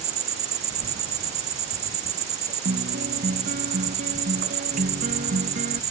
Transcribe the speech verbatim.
(no speech)